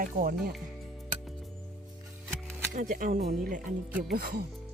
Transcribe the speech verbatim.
ไปก่อนเนี่ยน่าจะเอาหน่อนี้แหละอันนี้เก็บไว้ก่อน